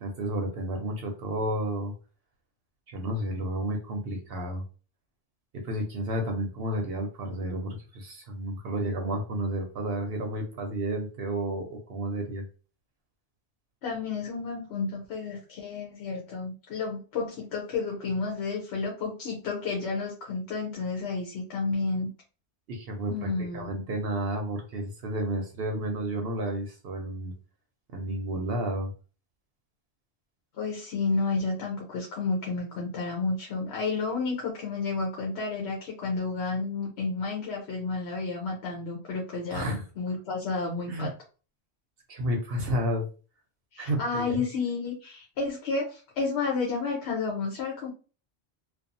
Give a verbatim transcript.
Este sobrepensar mucho todo, yo no sé, lo veo muy complicado. Y pues y quién sabe también cómo sería el parcero, porque pues nunca lo llegamos a conocer para saber si era muy paciente o, o cómo sería. También es un buen punto, pues es que es cierto, lo poquito que supimos de él fue lo poquito que ella nos contó, entonces ahí sí también. Y que fue mm, prácticamente nada, porque este semestre al menos yo no la he visto en, en ningún lado. Pues sí, no, ella tampoco es como que me contara mucho. Ahí lo único que me llegó a contar era que cuando jugaban en Minecraft el man la veía matando, pero pues ya muy pasado, muy pato. Es que muy pasado. Ay, sí, es que, es más, ella me alcanzó a mostrar como